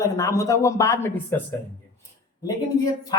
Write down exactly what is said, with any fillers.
नाम होता है वो हम बाद में डिस्कस करेंगे, लेकिन ये